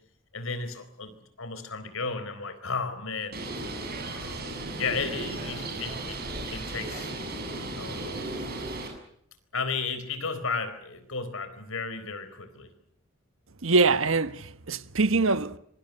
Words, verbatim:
and then it's al- almost time to go, and I'm like, oh man, yeah, it it, it, it, it takes. I mean, it, it goes by it goes by very very quickly. Yeah, and speaking of